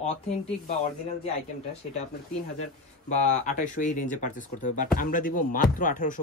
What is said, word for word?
authentic বা original যে আইটেমটা সেটা আপনার তিন হাজার বা আঠাইশশো এই রেঞ্জে পারচেস করতে হবে, বাট আমরা দিব মাত্র আঠারোশো